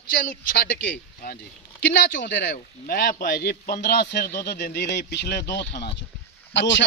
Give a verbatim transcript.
ਬੱਚੇ ਨੂੰ ਛੱਡ ਕੇ ਹਾਂਜੀ ਕਿੰਨਾ ਚਾਹੁੰਦੇ ਰਹੇ ਹੋ? ਮੈਂ ਭਾਈ ਜੀ ਪੰਦਰਾਂ ਸਿਰ ਦੁੱਧ ਦਿੰਦੀ ਰਹੀ ਪਿਛਲੇ ਦੋ ਥਾਣਾ ਚ। ਅੱਛਾ।